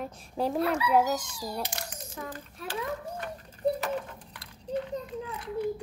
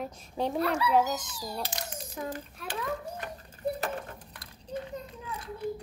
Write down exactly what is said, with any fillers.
Maybe my brother snips some.